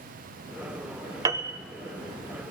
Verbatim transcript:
(no speech)